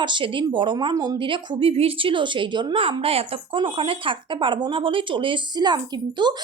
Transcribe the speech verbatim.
আর সেদিন বড়মার মন্দিরে খুবই ভিড় ছিল, সেই জন্য আমরা এতক্ষণ ওখানে থাকতে পারবো না বলে চলে এসেছিলাম। কিন্তু